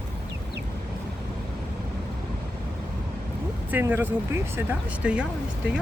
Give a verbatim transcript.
Цей не розгубився, да? Стояли, стояли.